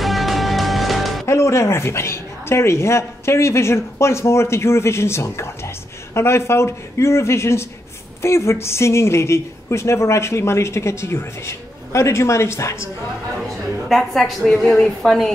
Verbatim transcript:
Hello there everybody, Terry here, Terry Vision once more at the Eurovision Song Contest. And I found Eurovision's favourite singing lady who's never actually managed to get to Eurovision. How did you manage that? That's actually a really funny